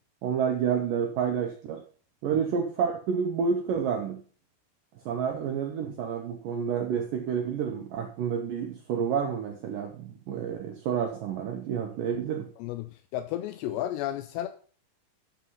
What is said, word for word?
Onlar geldiler, paylaştılar. Böyle çok farklı bir boyut kazandı. Sana öneririm, sana bu konuda destek verebilirim. Aklında bir soru var mı mesela? Ee, sorarsan bana yanıtlayabilirim. Anladım. Ya tabii ki var. Yani sen